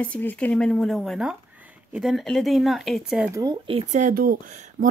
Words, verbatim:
الكلمة الملونة. إذا لدينا اعتادوا اعتادوا